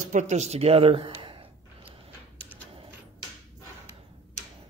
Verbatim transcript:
put this together.